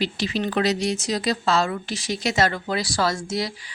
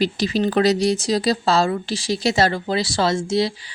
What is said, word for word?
tiffin করে দিয়েছি ওকে পাউরুটি সেঁকে তার উপরে সস দিয়ে